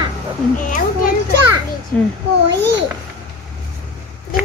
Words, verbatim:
പൂച്ച കോഴി